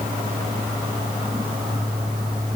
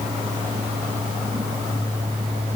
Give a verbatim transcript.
(no speech)